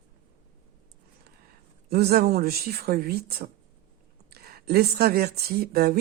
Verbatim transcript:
Nous avons le chiffre huit. L'extraverti, ben oui.